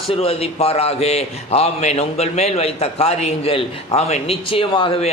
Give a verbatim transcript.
ஆசீர்வதிப்பாராக. ஆமென். உங்கள் மேல் வைத்த காரியங்கள் ஆமென் நிச்சயமாகவே